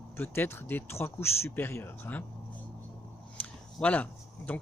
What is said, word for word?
peut-être des trois couches supérieures. Hein. Voilà. Donc